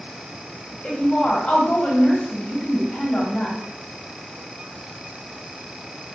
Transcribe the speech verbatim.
Ignore, I'll go to nursing. You can depend on that.